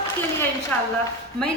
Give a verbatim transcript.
के लिए इंशाल्लाह मैं